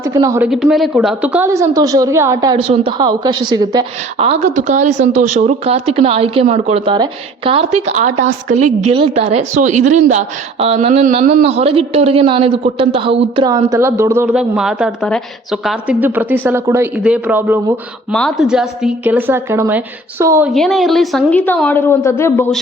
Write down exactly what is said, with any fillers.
ಕಾರ್ತಿಕನ ಹೊರಗಿಟ್ಟ ಮೇಲೆ ಕೂಡ ತುಕಾಲಿ ಸಂತೋಷ್ ಅವರಿಗೆ ಆಟ ಆಡಿಸುವಂತಹ ಅವಕಾಶ ಸಿಗುತ್ತೆ. ಆಗ ತುಕಾಲಿ ಸಂತೋಷ್ ಅವರು ಕಾರ್ತಿಕ್ನ ಆಯ್ಕೆ ಮಾಡ್ಕೊಳ್ತಾರೆ. ಕಾರ್ತಿಕ್ ಆ ಟಾಸ್ಕ್ ಅಲ್ಲಿ ಗೆಲ್ತಾರೆ. ಸೊ ಇದರಿಂದ ನನ್ನ ನನ್ನನ್ನು ಹೊರಗಿಟ್ಟವರಿಗೆ ನಾನಿದು ಕೊಟ್ಟಂತಹ ಉತ್ತರ ಅಂತೆಲ್ಲ ದೊಡ್ಡ ದೊಡ್ಡದಾಗಿ ಮಾತಾಡ್ತಾರೆ. ಸೊ ಕಾರ್ತಿಕ್ದು ಪ್ರತಿ ಸಲ ಕೂಡ ಇದೇ ಪ್ರಾಬ್ಲಮ್ಮು, ಮಾತು ಜಾಸ್ತಿ ಕೆಲಸ ಕಡಿಮೆ. ಸೊ ಏನೇ ಇರಲಿ, ಸಂಗೀತ ಮಾಡಿರುವಂಥದ್ದೇ ಬಹುಶಃ